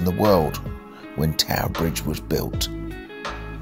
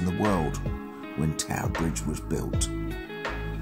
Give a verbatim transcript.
in the world when Tower Bridge was built.